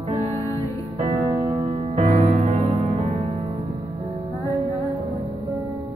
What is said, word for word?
(no speech)